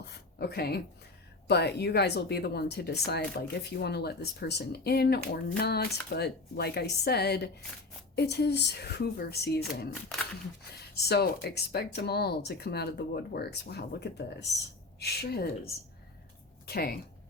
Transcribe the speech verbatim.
yourself, okay? But you guys will be the one to decide, like, if you want to let this person in or not. But like I said, it is Hoover season. So expect them all to come out of the woodworks. Wow, look at this. Shiz. Okay,